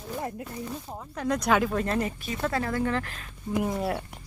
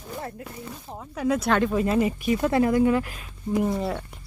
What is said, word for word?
വെള്ളം എൻ്റെ കയ്യിൽ നിന്ന് ഫോൺ തന്നെ ചാടിപ്പോയി. ഞാൻ ഞെക്കിയപ്പോൾ തന്നെ അതിങ്ങനെ